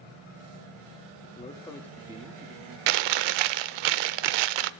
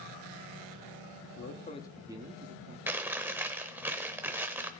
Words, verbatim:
Logicamente bem interessante.